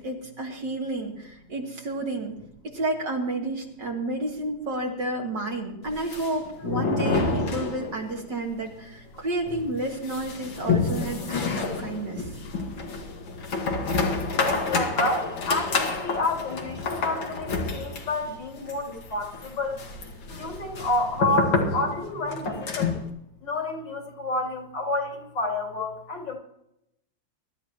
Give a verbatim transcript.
It's a healing, it's soothing, it's like a, medic- a medicine for the mind. And I hope one day people will understand that creating less noise is also an act of kindness. But I think we are generation can change by being more responsible, using horns only when necessary, lowering music volume, avoiding firework, and